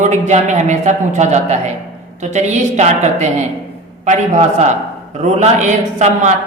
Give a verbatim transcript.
Board exam में हमेशा पूछा जाता है। तो चलिए स्टार्ट करते हैं। परिभाषा। रोला एक सममात्रा